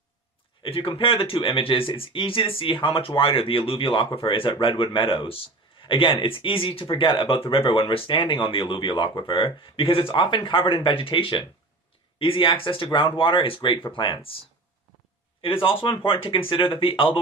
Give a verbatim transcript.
If you compare the two images, it's easy to see how much wider the alluvial aquifer is at Redwood Meadows. Again, it's easy to forget about the river when we're standing on the alluvial aquifer because it's often covered in vegetation. Easy access to groundwater is great for plants. It is also important to consider that the elbow